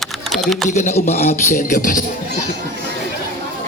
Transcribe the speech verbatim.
Pag hindi ka na uma-absent ka pa.